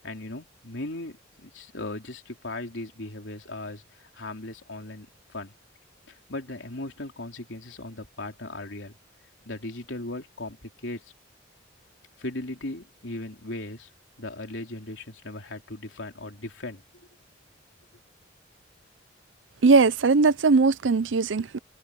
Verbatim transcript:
And you know, many uh, justifies these behaviors as harmless online fun, but the emotional consequences on the partner are real. The digital world complicates fidelity even ways the earlier generations never had to define or defend. Yes, I think that's the most confusing.